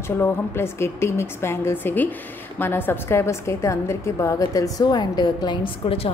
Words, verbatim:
లోహం ప్లస్ గట్టి mix bangles ఇవి మన సబ్స్క్రైబర్స్కి అయితే అందరికీ బాగా తెలుసు అండ్ క్లయింట్స్ కూడా